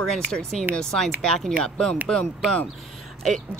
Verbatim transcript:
We're going to start seeing those signs backing you up. Boom, boom, boom. It,